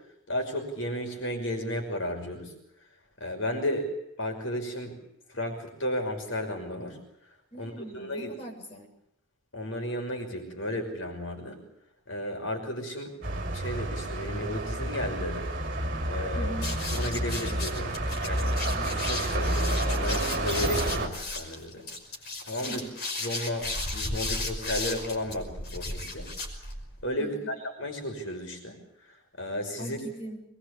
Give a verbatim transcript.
Daha çok yeme içmeye, gezmeye para harcıyoruz. Ee, ben de arkadaşım Frankfurt'ta ve Amsterdam'da var. Onların Hmm, yanına ne kadar gidecek. güzel. Onların yanına gidecektim. Öyle bir plan vardı. Ee, arkadaşım şey dedi işte benim yıllık izin geldi dedi. Hı hı. Ee, sonra gidebiliriz dedi. Yani dışına çıkabiliriz. Onların içinde bir yere gitmişler dedi. Tamam dedik. Biz onunla biz oradaki hostellere falan baktık Portekiz'de. Öyle Hı bir hı. plan yapmaya çalışıyoruz işte. Ee, Ay sizin gidin.